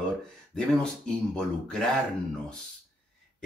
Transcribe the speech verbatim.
debemos involucrarnos